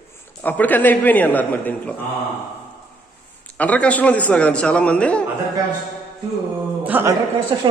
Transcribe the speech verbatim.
అప్పటికి అన్ని అయిపోయినాయి అన్నారు మరి దీంట్లో. అండర్ కన్స్ట్రక్షన్ లో తీసుకున్నారు కదండి చాలా మంది. Under construction